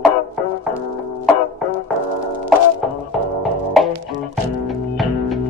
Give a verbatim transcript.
(no speech)